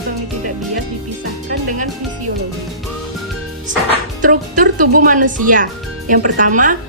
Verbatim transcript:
anatomi tidak bias dipisahkan dengan fisiologi. Struktur tubuh manusia. Yang pertama,